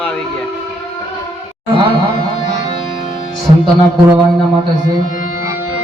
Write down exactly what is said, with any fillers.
આવી ગયા સંતના પુરવાઈના માટે છે